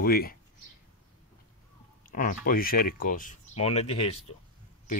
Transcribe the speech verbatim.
Qui. Ah, poi c'è il coso. Ma non è di questo.